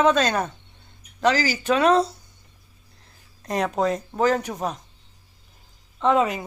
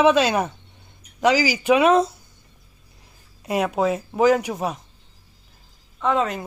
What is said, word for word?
La patena. ¿La habéis visto, no? Eh, pues voy a enchufar. Ahora vengo.